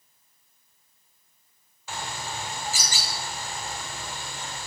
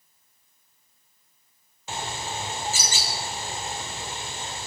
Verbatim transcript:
(no speech)